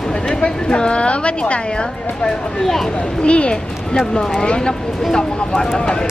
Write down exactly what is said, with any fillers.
Oh, pati tayo? Yeah. Yeah. Love mo? Ay, napupunta mga bata sa